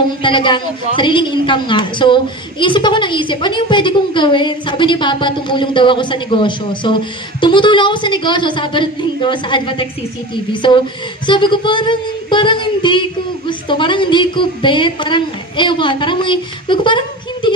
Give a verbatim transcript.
talagang sariling income nga. So, isip ako ng isip, ano yung pwede kong gawin? Sabi ni Papa, tumulong daw ako sa negosyo. So, tumutulong ako sa negosyo sa Abarat Linggo, sa Advatech C C T V. So, sabi ko, parang, parang hindi ko gusto, parang hindi ko bet, parang, ewan, parang, may, parang hindi